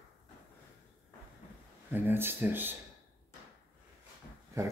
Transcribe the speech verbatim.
And that's this.